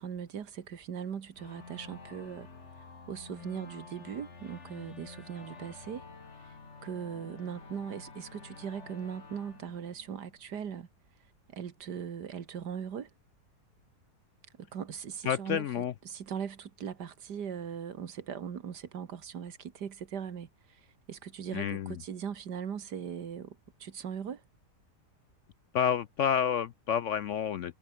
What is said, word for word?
en train de me dire, c'est que finalement tu te rattaches un peu euh, aux souvenirs du début, donc euh, des souvenirs du passé, que maintenant, est-ce est-ce que tu dirais que maintenant ta relation actuelle, elle te, elle te rend heureux? Quand, si, si Pas tu enlèves, tellement. si t'enlèves toute la partie, euh, on sait pas, on, on sait pas encore si on va se quitter, et cetera. Mais est-ce que tu dirais qu'au Hmm, quotidien, finalement, c'est, tu te sens heureux? Pas pas, pas vraiment honnêtement.